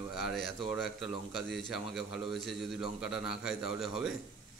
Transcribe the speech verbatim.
আর এত বড় একটা লঙ্কা দিয়েছে আমাকে ভালোবেসে, যদি লঙ্কাটা না খায় তাহলে হবে?